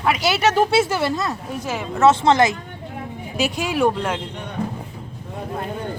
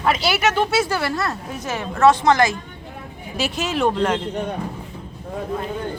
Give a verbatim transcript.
আর এইটা দু পিস দেবেন। হ্যাঁ এই যে রসমালাই দেখেই লোভ লাগে।